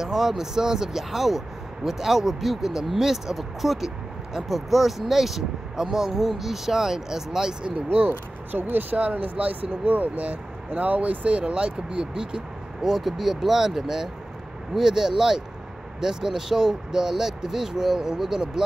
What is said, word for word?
harm the sons of Yahweh without rebuke in the midst of a crooked and perverse nation, among whom ye shine as lights in the world. So we're shining as lights in the world, man. And I always say it, a light could be a beacon or it could be a blinder, man. We're that light that's going to show the elect of Israel, and we're going to blind